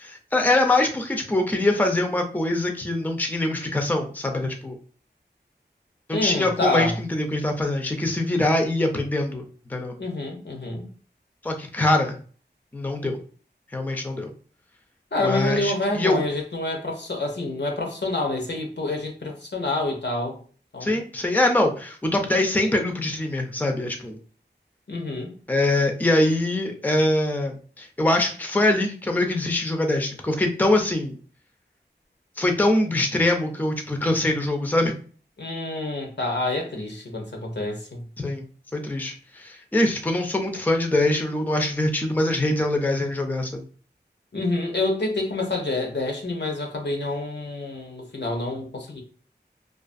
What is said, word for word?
Era mais porque, tipo, eu queria fazer uma coisa que não tinha nenhuma explicação, sabe? Era, tipo... Não tinha Hum, como a gente tá. entender o que a gente tava fazendo. A gente tinha que se virar e ir aprendendo, entendeu? Uhum, uhum. Só que, cara, não deu. Realmente não deu. Ah, mas não é nenhuma Mas... E vergonha. A eu... gente não é profissional, assim, não é profissional, né? Isso aí pô, é gente profissional e tal. Então, Sim, sim. É, não. O top dez sempre é grupo de streamer, sabe? É, tipo... uhum. É, e aí... é, eu acho que foi ali que eu meio que desisti de jogar Destiny. Porque eu fiquei tão, assim... Foi tão extremo que eu, tipo, cansei do jogo, sabe? Hum, tá. Aí é triste quando isso acontece. Sim, foi triste. E é isso, tipo, eu não sou muito fã de Destiny, eu não acho divertido, mas as redes eram legais ainda de jogar, sabe? Uhum. Eu tentei começar Je- Destiny, mas eu acabei não. No final não consegui.